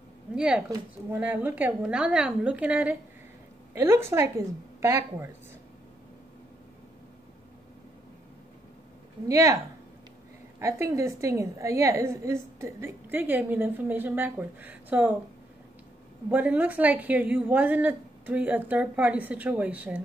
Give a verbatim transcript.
Yeah, because when I look at, well, now that I'm looking at it, it looks like it's backwards. Yeah. I think this thing is, uh, yeah, it's, it's, they, they gave me the information backwards. So, what it looks like here, you was in a, three, a third-party situation.